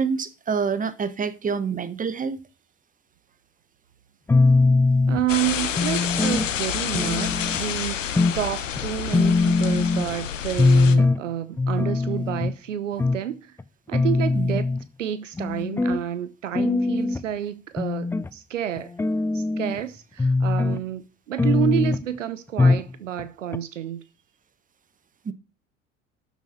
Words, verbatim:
uh, you know, affect your mental health? Um, like uh, very much. We talk to many people, but feel um understood by few of them. I think like depth takes time, and time feels like uh, scare, scarce. Um, but loneliness becomes quiet but constant.